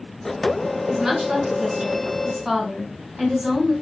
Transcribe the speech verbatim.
His much loved sister, his father, and his own